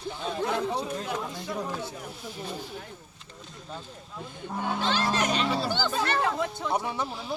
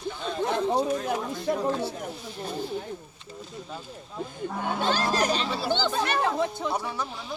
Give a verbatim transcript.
আপনার নাম